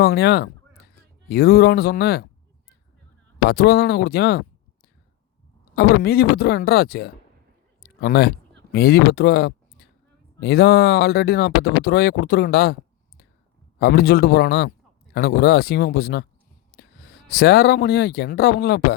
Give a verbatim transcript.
வாங்கினியா? இருபது ரூபான்னு சொன்னேன், பத்து ரூபா தானே கொடுத்தியான், அப்புறம் மீதி பத்து ரூபா என்றா ஆச்சு? அண்ணே மீதி பத்து ரூபா நீ தான் ஆல்ரெடி நான் பத்து பத்து ரூபாயே கொடுத்துருக்கேன்டா அப்படின்னு சொல்லிட்டு போகிறானா. எனக்கு ஒரு அசிங்கமாக போச்சுண்ணா. சேரா மணியா என்றா பண்ணலாம் இப்போ.